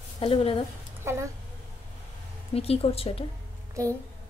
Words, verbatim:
Hello বলে দাও। Hello. তুমি কি করছো এটা?